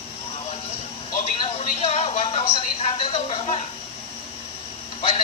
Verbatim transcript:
O tingnan po ninyo ha, one thousand eight hundred daw per month.